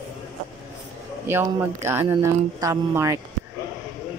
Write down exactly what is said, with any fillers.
yung mag ano ng thumb mark.